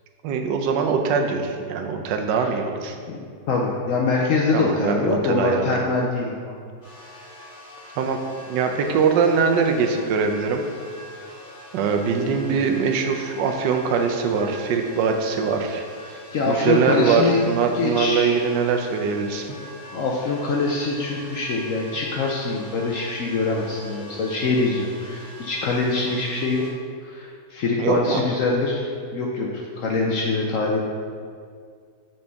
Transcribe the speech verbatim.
E, o zaman otel diyorsun. Yani otel daha mı iyi olur? Tabii. Ya merkezde de Tamam, otel ben bir var. otel Onlar ayarlayayım. termal değil ama. Tamam. Ya peki orada nereleri gezip görebilirim? Ee, bildiğim bir meşhur Afyon Kalesi var, Frig Vadisi var, Ya Afyon müzeler var. Kalesi'ni Bunlar, bunlarla geç. ilgili neler söyleyebilirsin? Afyon Kalesi çünkü bir şey. Yani çıkarsın yukarı hiçbir şey göremezsin. Yani mesela şey diyeceğim. Hiç kale dışında hiçbir şey yok. Frig Yok Vadisi mu? güzeldir. Yok yok. Kale dışı ve tarihi.